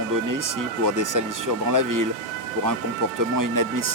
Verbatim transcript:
Donné ici pour des salissures dans la ville, pour un comportement inadmissible.